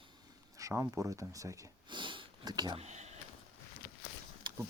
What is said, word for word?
шампури там всякі. Таке.